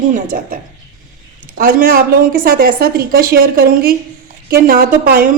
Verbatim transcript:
भुना जाता है। आज मैं आप लोगों के साथ ऐसा तरीका शेयर करूंगी कि ना तो पायों